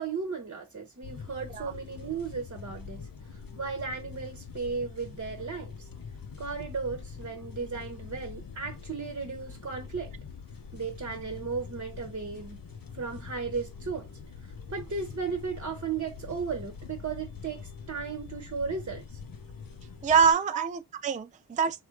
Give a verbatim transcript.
human losses. We've heard so many news about this. While animals pay with their lives, corridors, when designed well, actually reduce conflict. They channel movement away from high risk zones. But this benefit often gets overlooked because it takes time to show results. Yeah, and time. That's